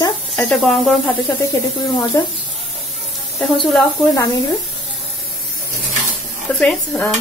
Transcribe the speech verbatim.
এটা গরম গরম ভাতের সাথে খেতে খুবই মজা। এখন চুলা অফ করে নামিয়ে দিবে। তো ফ্রেন্ডস